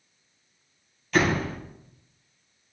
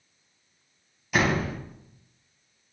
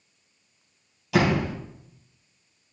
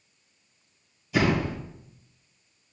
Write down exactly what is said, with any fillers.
(no speech)